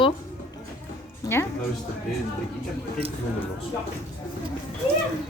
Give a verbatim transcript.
Nie?